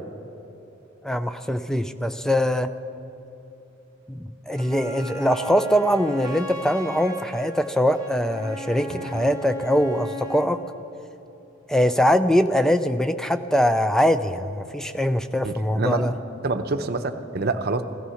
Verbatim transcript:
آه، ما حصلتليش بس آه، اللي الاشخاص طبعا اللي انت بتتعامل معاهم في حياتك، سواء آه، شريكة حياتك او اصدقائك، آه، ساعات بيبقى لازم بريك حتى عادي، يعني مفيش اي مشكلة في ماشي، الموضوع انما ده. انت ما بتشوفش مثلا ان لا خلاص